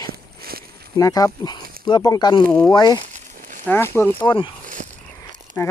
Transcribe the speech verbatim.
นะครับเพื่อป้องกันหนูไว้นะเบื้องต้น